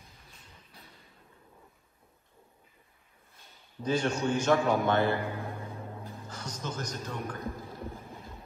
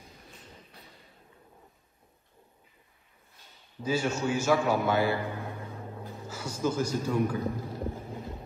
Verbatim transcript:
Dit is een goede zaklamp, maar alsnog is het donker.